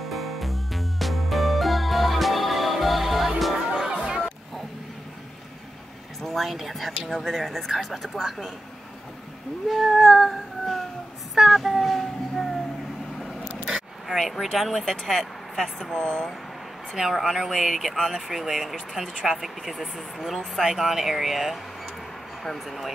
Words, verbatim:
There's a lion dance happening over there and this car's about to block me. No! Stop it! Alright, we're done with the Tet Festival. So now we're on our way to get on the freeway and there's tons of traffic because this is Little Saigon area. Herm's annoying.